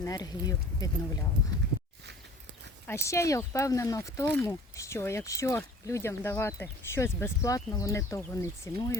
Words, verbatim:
енергію відновляла. А ще я впевнена в тому, що якщо людям давати щось безплатно, вони того не цінують.